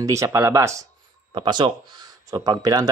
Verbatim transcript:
hindi siya palabas, papasok. So pag pinanda